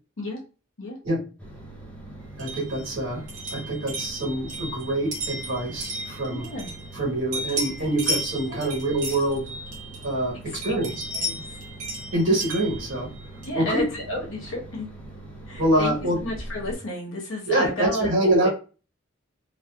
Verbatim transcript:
Yeah, I think that's, uh, I think that's some great advice from Yeah. from you, and and you've got some kind of real world, uh, experience in disagreeing, so, well, Yeah, cool. it's oh, sure. Well, uh, Thank you so well much for listening. This is yeah, I've got a thanks lot for of hanging out.